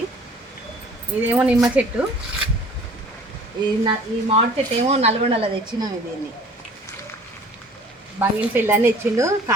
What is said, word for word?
ఇదేమో నిమ్మ చెట్టు, ఈ ఈ మామిడి చెట్టు ఏమో నల్గొండలో తెచ్చినాం. దీన్ని బంగినపల్లి అని తెచ్చిండు.